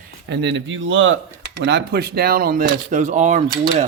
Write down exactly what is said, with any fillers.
And then if you look, when I push down on this, those arms lift.